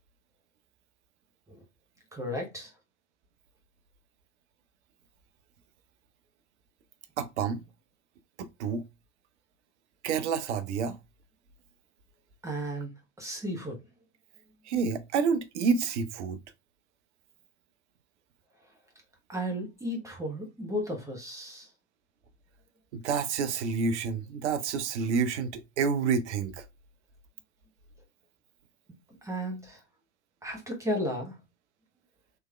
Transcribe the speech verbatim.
Correct. Appam, puttu, Kerala sadhya. And seafood. Hey, I don't eat seafood. I'll eat for both of us. That's your solution. That's your solution to everything. And after Kerala,